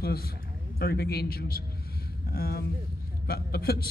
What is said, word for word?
with very big engines. Um, but the pit's